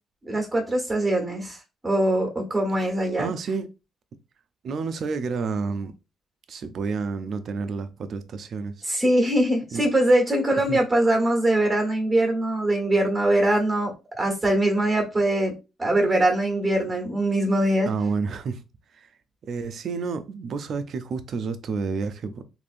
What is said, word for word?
Las cuatro estaciones, o, o cómo es Ah, allá. sí. No, no sabía que era... mm, se podían no tener las cuatro estaciones. Sí, Mm. sí, pues de hecho en Colombia pasamos de verano a invierno, de invierno a verano, hasta el mismo día puede haber verano e invierno en un mismo día. Ah, bueno. Eh, sí, no, vos sabés que justo yo estuve de viaje